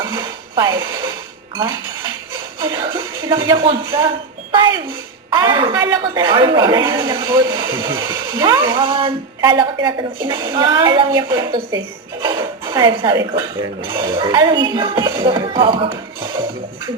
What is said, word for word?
Five. Ha? Ano? Ilang Yakult ka? Five. Ah, akala ko talagang ilang Yakult. Ha? Akala ko tinatanong, ilang Yakult to sis? Five, sabi ko. Alam mo,